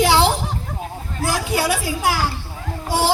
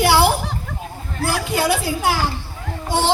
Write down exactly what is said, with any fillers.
เขียวเหลืองเขียวแล้วเสียงต่างโอ้